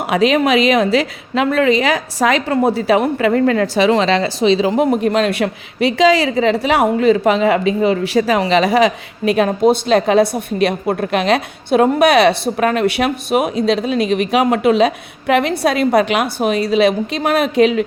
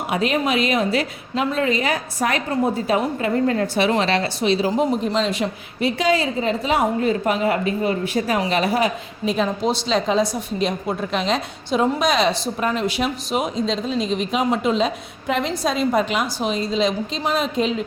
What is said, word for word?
அதே மாதிரியே வந்து நம்மளுடைய சாய் பிரமோதிதாவும் பிரவீன் பென்னட் சாரும் வராங்க. ஸோ இது ரொம்ப முக்கியமான விஷயம். விக்காய் இருக்கிற இடத்துல அவங்களும் இருப்பாங்க அப்படிங்கிற ஒரு விஷயத்தை அவங்க அழகாக இன்றைக்கான போஸ்ட்டில் கலர்ஸ் ஆஃப் இந்தியா போட்டிருக்காங்க. ஸோ ரொம்ப சூப்பரான விஷயம். ஸோ இந்த இடத்துல நீங்கள் விக்கா மட்டும் இல்லை பிரவீன் சாரையும் பார்க்கலாம். ஸோ இதில் முக்கியமான கேள்வி